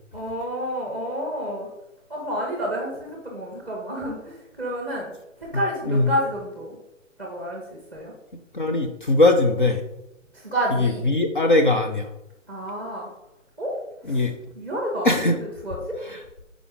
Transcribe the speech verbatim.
어, 어. 어, 그거 아니다. 내가 할 수 있었던 거. 잠깐만. 그러면은 색깔이 지금 몇 음. 가지 정도라고 말할 수 있어요? 색깔이 두 가지인데 두 가지? 이게 위아래가 아니야. 아, 어? 이게 위아래가 아닌데 두 가지?